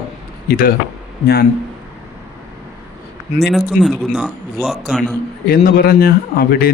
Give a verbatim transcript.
ഇത് ഞാൻ നിനക്ക് നൽകുന്ന വാക്കാണ് എന്ന് പറഞ്ഞ് അവിടെ